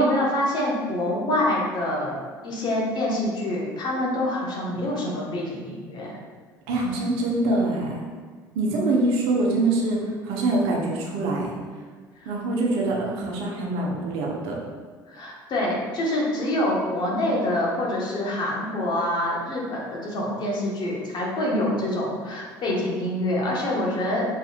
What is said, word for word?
有没有发现国外的一些电视剧，他们都好像没有什么背景音乐？哎，好像真的哎，你这么一说，我真的是好像有感觉出来，然后就觉得，嗯，好像还蛮无聊的。对，就是只有国内的或者是韩国啊、日本的这种电视剧才会有这种背景音乐，而且我觉得